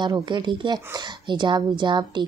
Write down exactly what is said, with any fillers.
होके, ठीक है। हिजाब हिजाब टीका